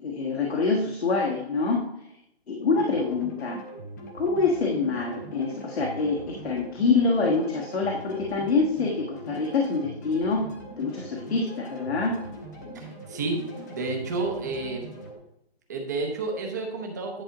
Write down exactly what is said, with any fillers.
eh, recorridos usuales, ¿no? Y una pregunta, ¿cómo es el mar? Es, o sea, eh, ¿es tranquilo? ¿Hay muchas olas? Porque también sé que Costa Rica es un destino de muchos surfistas, ¿verdad? Sí, de hecho, eh, de hecho eso he comentado con